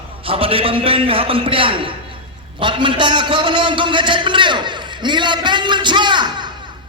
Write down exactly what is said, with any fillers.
Hapa depan beng, hapa priang. Bat mentang aku menongkong hajat bendrio. Nila beng mencua.